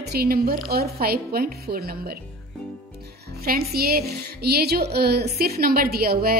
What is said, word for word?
Three number और five point four number. Friends ये ये जो आ, सिर्फ नंबर दिया हुआ है